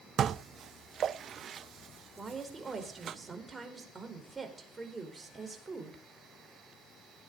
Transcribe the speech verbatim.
Why is the oyster sometimes unfit for use as food?